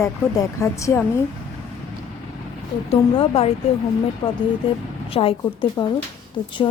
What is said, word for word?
দেখো দেখাচ্ছি আমি, তো তোমরাও বাড়িতে হোমমেড পদ্ধতিতে ট্রাই করতে পারো। তো